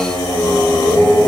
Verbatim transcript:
(no speech)